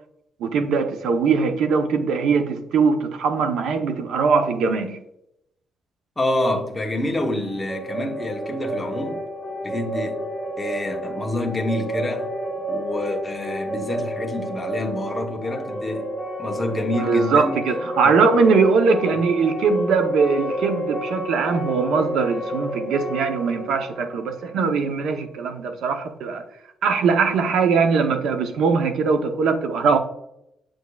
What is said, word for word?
وتبدأ تسويها كده وتبدأ هي تستوي وتتحمر معاك، بتبقى روعة في الجمال. اه بتبقى جميله، وكمان هي الكبده في العموم بتدي آه، مظهر جميل كده، وبالذات الحاجات اللي بتبقى عليها البهارات وكده بتدي مظهر جميل بالظبط جدا. كده، على الرغم ان بيقول لك يعني الكبده ب- الكبد بشكل عام هو مصدر السموم في الجسم يعني، وما ينفعش تاكله، بس احنا ما بيهمناش الكلام ده بصراحه. بتبقى احلى احلى حاجه يعني لما بتبقى بسمومها كده وتاكلها، بتبقى روعه.